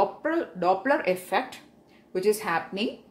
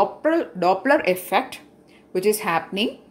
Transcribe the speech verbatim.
Doppler, Doppler effect which is happening